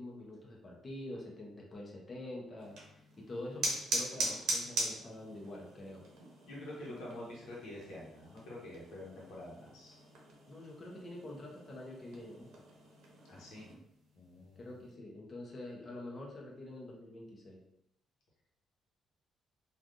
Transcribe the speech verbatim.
minutos de partido, setenta, después del setenta, y todo eso, pues, creo que las defensas están dando igual, creo. Yo creo que Luka Modric se retira este año, no creo que espere una temporada más. No, yo creo que tiene contrato hasta el año que viene. ¿Ah, sí? Creo que sí, entonces a lo mejor se retira en el dos mil veintiséis.